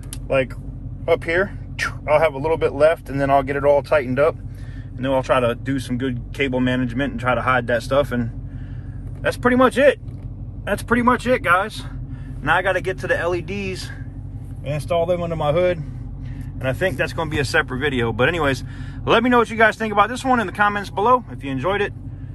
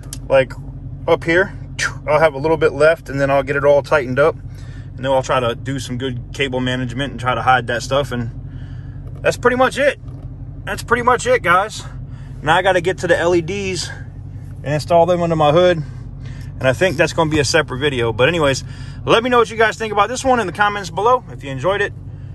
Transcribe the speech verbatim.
like up here, I'll have a little bit left, and then I'll get it all tightened up, and then I'll try to do some good cable management and try to hide that stuff. And that's pretty much it. That's pretty much it, guys. Now I got to get to the L E Ds and install them under my hood, and I think that's going to be a separate video. But anyways, let me know what you guys think about this one in the comments below. If you enjoyed it,